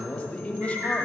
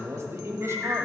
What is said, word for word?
was the English harp.